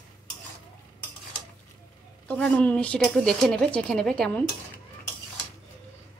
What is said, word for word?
তোমরা নুন মিষ্টিটা একটু দেখে নেবে, চেখে নেবে কেমন।